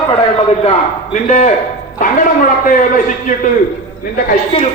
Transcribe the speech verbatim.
പെടേണ്ടതില്ല. നിന്റെ സങ്കടങ്ങളൊക്കെ നശിച്ചിട്ട് നിന്റെ കൈക്കൊരു